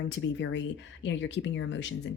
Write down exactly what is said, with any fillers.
to be very, you know, you're keeping your emotions in